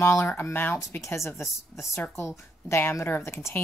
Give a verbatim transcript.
smaller amounts because of the, the circle diameter of the container.